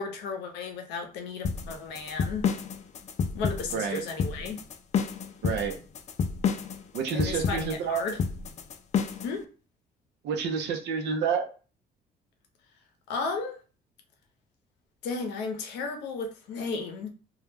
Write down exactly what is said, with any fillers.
her away without the need of a man. One of the sisters, right. anyway. Right. Which of the sisters is that? Hard. Hmm? Which of the sisters is that? Um, dang, I am terrible with names.